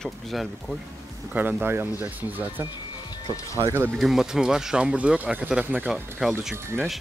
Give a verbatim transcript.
Çok güzel bir koy. Yukarıdan daha iyi anlayacaksınız zaten. Çok harika da bir gün batımı var. Şu an burada yok. Arka tarafında kaldı çünkü güneş.